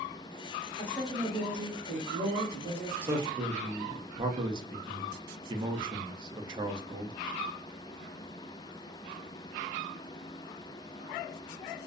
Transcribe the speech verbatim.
Attachment is lower than expressed version, properly speaking, Emotions of Charles Gold.